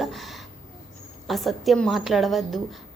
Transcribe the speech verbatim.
అసత్యం మాట్లాడవద్దు,